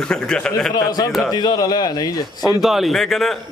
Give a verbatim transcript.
ਭਰਾ ਸਾਹਿਬ ਛੱਤੀ ਹਜ਼ਾਰ ਲਿਆ ਨਹੀਂ ਜੇ ਉਨਤਾਲੀ ਲੇਕਿਨ